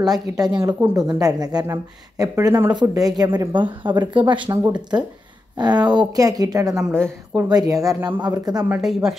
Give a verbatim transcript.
ഫുള്ളാക്കിയിട്ടാണ് ഞങ്ങൾ കൊണ്ടുവന്നിട്ടുണ്ടായിരുന്നത്. കാരണം എപ്പോഴും നമ്മൾ ഫുഡ് കഴിക്കാൻ വരുമ്പോൾ അവർക്ക് ഭക്ഷണം കൊടുത്ത് ഓക്കെ ആക്കിയിട്ടാണ് നമ്മൾ വരിക. കാരണം അവർക്ക് നമ്മളുടെ ഈ ഭക്ഷണം